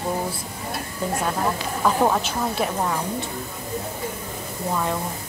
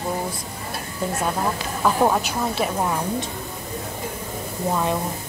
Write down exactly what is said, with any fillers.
things like that. I thought I'd try and get around while